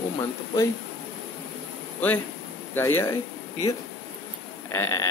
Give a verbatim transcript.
Oh mantep euy. Weh, gaya eh. Ieu. Eh